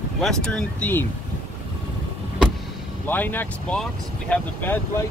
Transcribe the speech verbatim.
Western theme. Line X box. We have the bed light.